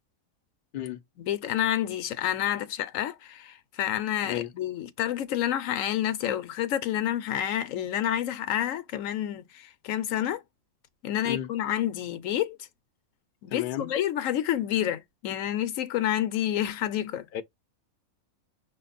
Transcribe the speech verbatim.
امم. بيت. انا عندي شقة، انا قاعدة في شقة. فانا ايوه. التارجت اللي انا محققاه لنفسي، او الخطط اللي انا محققاه اللي انا عايزة احققها كمان كام سنة، ان انا امم. يكون عندي بيت. بيت تمام. صغير بحديقة كبيرة، يعني انا نفسي يكون عندي حديقة.